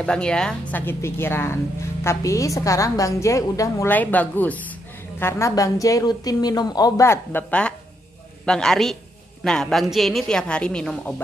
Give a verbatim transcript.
Bang ya, sakit pikiran. Tapi sekarang Bang Jay udah mulai bagus karena Bang Jay rutin minum obat, Bapak Bang Ari. Nah, Bang Jay ini tiap hari minum obat.